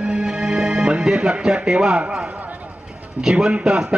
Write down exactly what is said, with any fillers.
म्हणजे लक्षात ठेवा, जिवंत असताना